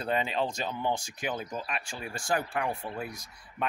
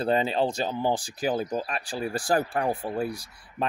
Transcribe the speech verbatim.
there and it holds it on more securely, but actually they're so powerful, these